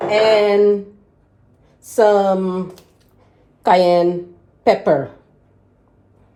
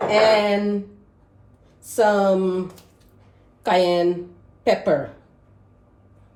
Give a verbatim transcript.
and some cayenne pepper.